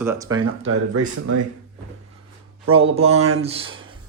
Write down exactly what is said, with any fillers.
So that's been updated recently. Roller blinds,